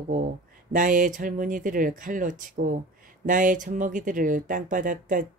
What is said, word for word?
나의 젊은이들을 칼로 치고 나의 젖먹이들을 땅바닥까지